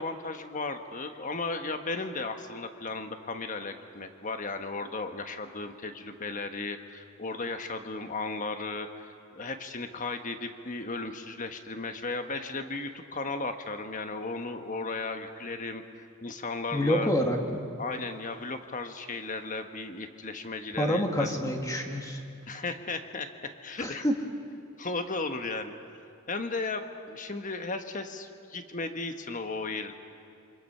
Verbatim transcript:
avantajı vardı ama ya benim de aslında planımda kamerayla gitmek var. Yani orada yaşadığım tecrübeleri, orada yaşadığım anları hepsini kaydedip bir ölümsüzleştirmek veya belki de bir YouTube kanalı açarım. Yani onu oraya yüklerim, Vlog insanlarla olarak mı? aynen ya vlog tarzı şeylerle bir etkileşime Para girerim. mı Ben kasmayı düşünüyorsun? O da olur yani. Hem de ya şimdi herkes gitmediği için o, o yer